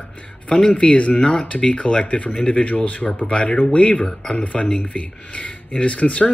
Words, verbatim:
Funding fee is not to be collected from individuals who are provided a waiver on the funding fee. It is concerned